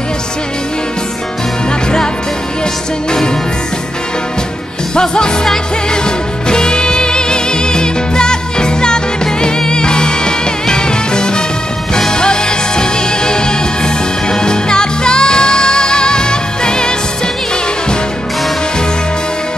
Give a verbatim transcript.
Jeszcze nic, naprawdę jeszcze nic. Pozostań tym, kim pragniesz dla mnie być. To jeszcze nic, naprawdę jeszcze nic.